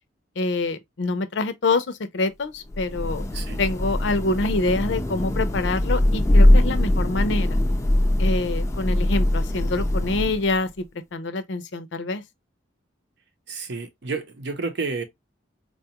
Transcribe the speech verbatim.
Eh, no me traje todos sus secretos, pero Sí, tengo algunas ideas de cómo prepararlo y creo que es la mejor manera, eh, con el ejemplo, haciéndolo con ellas y prestándole atención, tal vez. sí. Yo yo creo que